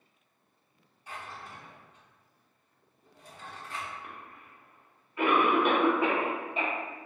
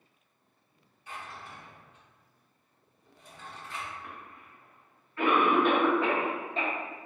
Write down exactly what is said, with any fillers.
(no speech)